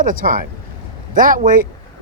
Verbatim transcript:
at a time. That way,